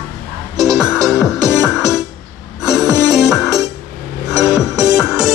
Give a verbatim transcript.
(no speech)